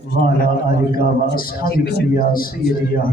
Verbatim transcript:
وعلى آلك وأصحابك يا سيدي يا